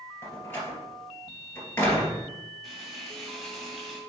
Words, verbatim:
(no speech)